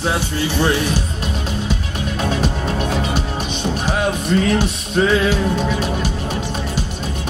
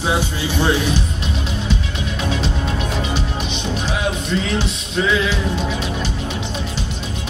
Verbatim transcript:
Set me free. So heavy and stay.